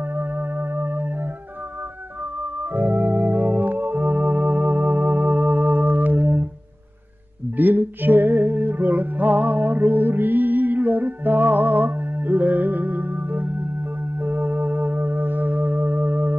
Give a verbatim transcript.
Din cerul harurilor tale